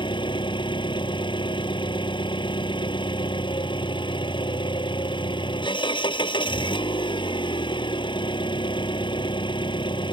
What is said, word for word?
(no speech)